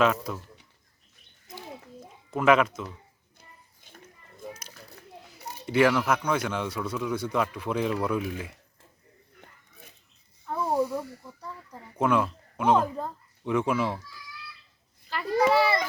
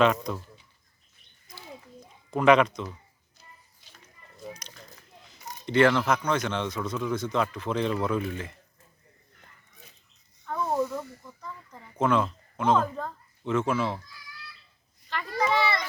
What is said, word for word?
কাটতো কোনটা কাটতো এটা ফাঁক নয়েছে না ছোট ছোট রয়েছে তো আটটু পরে বড় হইলে কোনো কোনো ওর কোনো